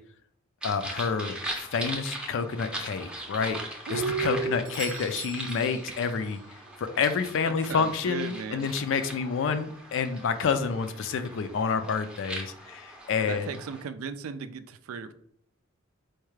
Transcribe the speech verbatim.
uh, her famous coconut cake, right? It's the coconut cake that she makes every for every family That sounds good, function, and man. then she makes me one, and my cousin one specifically on our birthdays. That And takes some convincing to get to for